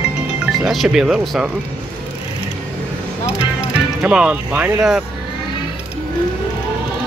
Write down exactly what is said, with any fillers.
So that should be a little something. Come on, line it up.